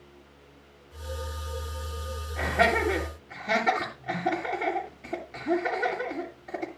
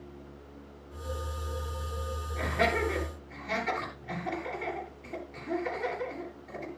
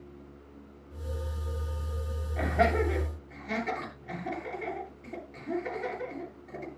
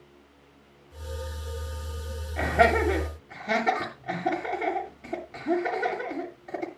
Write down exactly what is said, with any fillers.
(no speech)